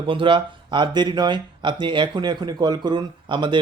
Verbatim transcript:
বন্ধুরা আর দেরি নয়, আপনি এখনই এখনই কল করুন আমাদের